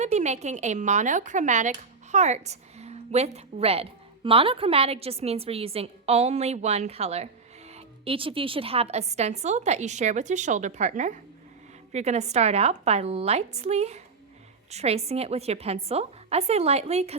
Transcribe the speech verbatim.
I'm going to be making a monochromatic heart with red. Monochromatic just means we're using only one color. Each of you should have a stencil that you share with your shoulder partner. You're going to start out by lightly tracing it with your pencil. I say lightly because